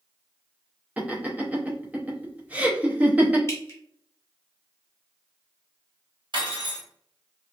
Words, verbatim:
(no speech)